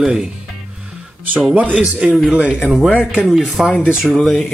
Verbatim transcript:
relay. So what is a relay and where can we find this relay